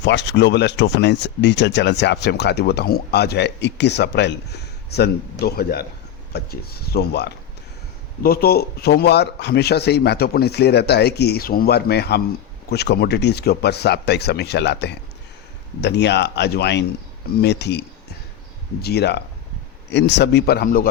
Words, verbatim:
First global astro finance digital channel से आपसे हम खाते होता हूँ। आज है इक्कीस अप्रैल सन दो हज़ार पच्चीस सोमवार। दोस्तों, सोमवार हमेशा से ही महत्वपूर्ण इसलिए रहता है कि सोमवार में हम कुछ कमोडिटीज़ के ऊपर साप्ताहिक समीक्षा लाते हैं। धनिया, अजवाइन, मेथी, जीरा, इन सभी पर हम लोग